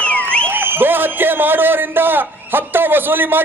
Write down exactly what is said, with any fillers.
ಗೋ ಹತ್ಯೆ ಮಾಡುವವರಿಂದ ಹಪ್ತ ವಸೂಲಿ ಮಾಡಿ